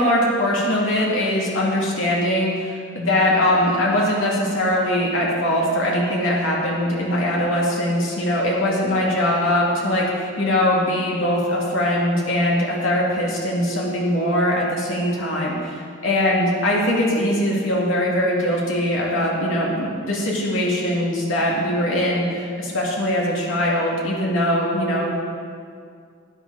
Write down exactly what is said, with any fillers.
A large portion of it is understanding that um, I wasn't necessarily at fault for anything that happened in my adolescence. You know, it wasn't my job to like, you know, be both a friend and a therapist and something more at the same time. And I think it's easy to feel very, very guilty about, you know, the situations that we were in, especially as a child, even though, you know,